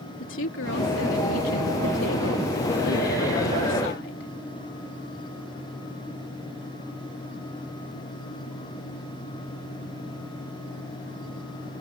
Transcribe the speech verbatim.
The two girls sat each at the table, on the side.